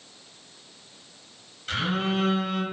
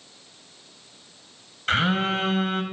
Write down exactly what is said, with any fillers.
(no speech)